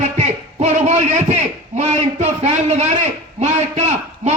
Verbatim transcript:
కొనుగోలు చేసి మా ఇంట్లో ఫ్యాన్లు కానీ మా ఇక్కడ